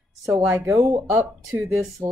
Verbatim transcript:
So I go up to this